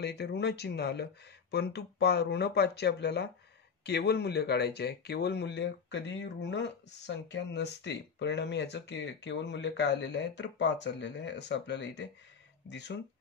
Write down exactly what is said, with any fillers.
इथे ऋण चिन्ह आलं, परंतु पा ऋण पाचचे आपल्याला केवल मूल्य काढायचे आहे. केवल मूल्य कधी ऋण संख्या नसते, परिणामी याचं के केवल मूल्य काय आलेलं आहे तर पाच आलेलं आहे असं आपल्याला इथे दिसून